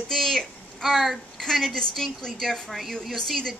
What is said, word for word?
They are kind of distinctly different. You, you'll see the